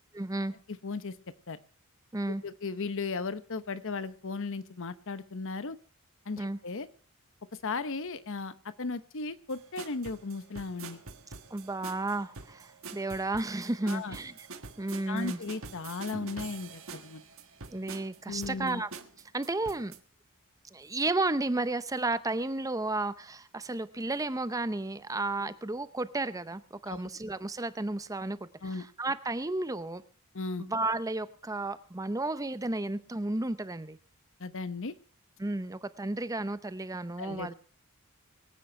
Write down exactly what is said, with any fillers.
హుహు. కి ఫోను చేసి చెప్తారు. హ్మ్. వీళ్ళకి వీళ్ళు ఎవరితో పడితే వాళ్ళకి ఫోన్‌ల నుంచి మాట్లాడుతున్నారు అని హ్మ్. చెప్తే, ఒకసారి ఆహ్, అతనొచ్చి కొట్టాడండి ఒక ముసలామెని. అబ్బా! దేవుడా! ఆ! హ్మ్. ఇలాంటివి చాలా ఉన్నాయండి అసలు మనకి. ఇది కష్టక హ్మ్. అంటే ఏమో అండి. మరి అసలు ఆ టైంలో ఆహ్, అసలు పిల్లలేమో గాని ఆహ్, ఇప్పుడు కొట్టారు గదా! ఒక అవును. ముసల ముసలతను, ముసలామెను కొట్టారు. అవును. ఆ టైంలో ఆ! వాళ్ళ యొక్క మనోవేదన ఎంత ఉండుంటదండి. కదండీ! హ్మ్. ఒక తండ్రిగానో, తల్లిగానో తల్లిగా. వాళ్ళు